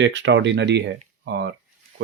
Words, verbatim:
extraordinary है और